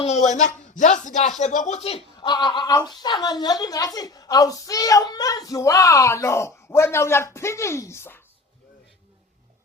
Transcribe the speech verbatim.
wena yazi kahle ukuthi awuhlanganyeli nathi awusiya umenzi walo wena uyaphikisa